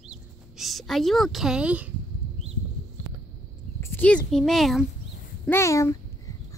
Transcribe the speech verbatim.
Are you okay? Excuse me, ma'am. Ma'am,